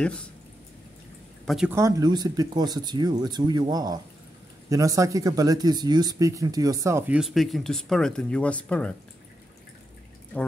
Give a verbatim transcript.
gifts. But you can't lose it because it's you. It's who you are. You know, psychic ability is you speaking to yourself. You speaking to spirit, and you are spirit.